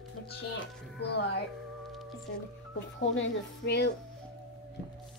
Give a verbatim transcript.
the chance for is with holding the fruit.